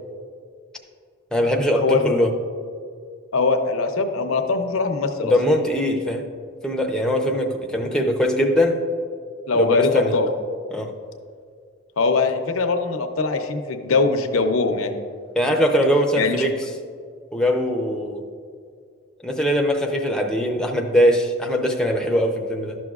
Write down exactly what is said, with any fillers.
انا ما بحبش هو الابطال الم... كلهم. هو الاسباب هم الابطال ما فيهمش ولا واحد ممثل اصلا. ودمهم تقيل، فاهم الفيلم ده؟ يعني هو الفيلم كان ممكن يبقى كويس جدا لو لو بناس غيروا تانية. الابطال. اه. هو الفكره برضه ان الابطال عايشين في الجو مش جوهم يعني. يعني عارف لو كانوا جابوا مثلا يعني مش فليكس، وجابوا الناس اللي هي دمها خفيف العاديين، احمد داش احمد داش كان هيبقى حلو قوي في الفيلم ده.